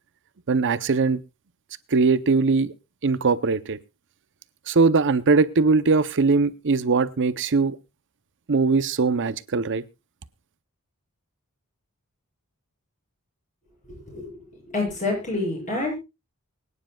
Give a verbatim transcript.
when accidents creatively incorporated. So the unpredictability of film is what makes you movies so magical, right? Exactly. And